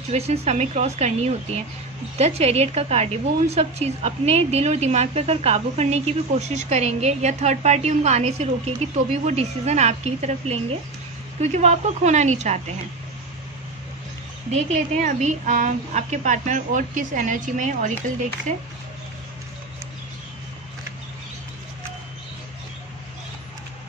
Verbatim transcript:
Situations हमें cross करनी होती हैं। द चैरियट का कार्ड है वो उन सब चीज़ अपने दिल और दिमाग पे अगर काबू करने की भी कोशिश करेंगे या थर्ड पार्टी उनको आने से रोकेगी तो भी वो डिसीज़न आपकी ही तरफ लेंगे, क्योंकि वो आपको खोना नहीं चाहते हैं। देख लेते हैं अभी आ, आपके पार्टनर और किस एनर्जी में है ऑरिकल डेक से।